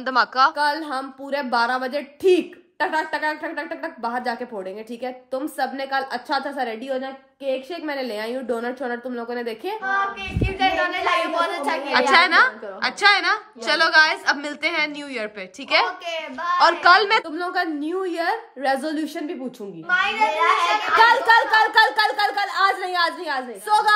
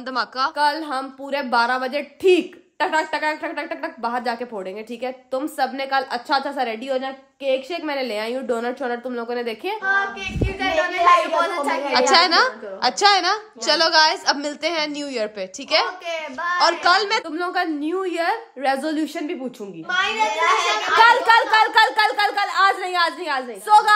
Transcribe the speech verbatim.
धमाका कल हम पूरे बारह बजे ठीक टक टक टक टक टक टक टक बाहर जाके फोड़ेंगे, ठीक है। तुम सब ने कल अच्छा अच्छा सा रेडी हो जाए। केक शेक मैंने ले आई हूँ, डोनट शोनट तुम लोगों ने देखे? अच्छा है ना, अच्छा है ना। चलो गाइस अब मिलते हैं न्यू ईयर पे, ठीक है। और कल मैं तुम लोगों का न्यू ईयर रेजोल्यूशन भी पूछूंगी। कल कल कल कल कल कल कल आज नहीं आज नहीं आज नहीं। सो